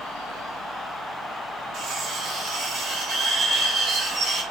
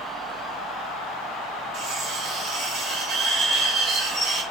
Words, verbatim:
(no speech)